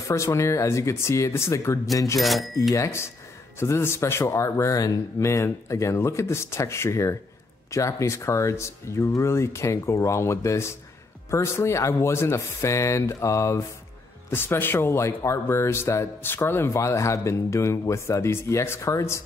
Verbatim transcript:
First one here, as you could see it, this is the Greninja E X. So this is a special art rare, and man, again, look at this texture here. Japanese cards, you really can't go wrong with this. Personally, I wasn't a fan of the special like art rares that Scarlet and Violet have been doing with uh, these E X cards.